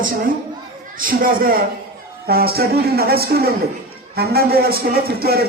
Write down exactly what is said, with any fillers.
సిరాజ్ గా study in our school ఉంది. Hundred level స్కూల్లో ఫిఫ్త్ వరకు